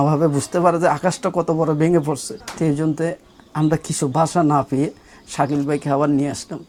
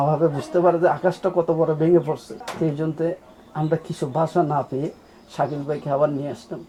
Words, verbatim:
ভাবে বুঝতে পারে যে আকাশটা কত বড় ভেঙে পড়ছে। সেই জন্য আমরা কিছু ভাষা না পেয়ে শাকিল ভাইকে আবার নিয়ে আসলাম।